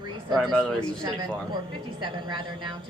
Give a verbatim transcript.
All right, by the way, this is State Farm. Or fifty-seven rather now.